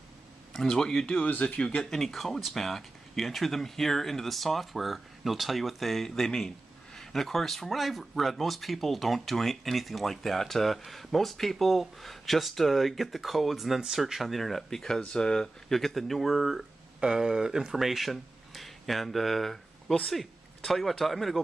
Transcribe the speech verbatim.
And what you do is if you get any codes back, you enter them here into the software, and it'll tell you what they, they mean. And of course, from what I've read, most people don't do anything like that. Uh, most people just uh, get the codes and then search on the internet, because uh, you'll get the newer uh, information, and uh, we'll see. Tell you what, uh, I'm going to go